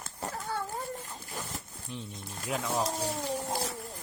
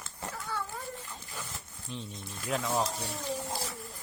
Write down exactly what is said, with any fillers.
นี่นี่นี่เลื่อนออกเลย